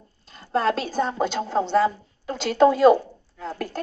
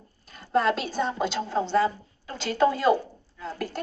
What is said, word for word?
và bị giam ở trong phòng giam. Đồng chí Tô Hiệu bị cách